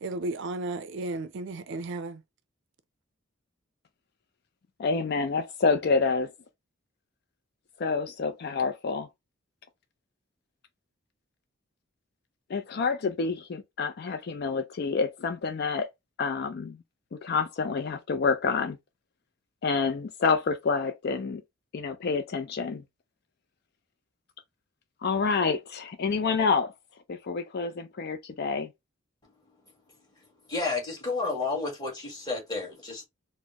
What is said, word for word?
it'll be honor in, in, in heaven. Amen. That's so good, Az. So, so powerful. It's hard to be uh, have humility. It's something that um, we constantly have to work on and self-reflect and, you know, pay attention. All right. Anyone else before we close in prayer today? Yeah, just going along with what you said there. Just